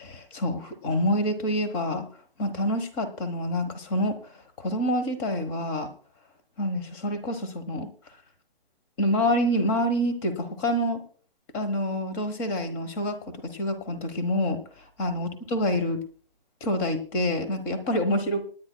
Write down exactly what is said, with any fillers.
そう、思い出といえば、まあ、楽しかったのはなんかその子供時代は、なんでしょう、それこそその、周りに、周りにっていうか他の、あの、同世代の小学校とか中学校の時も、あの、弟がいる兄弟って、なんかやっぱり面白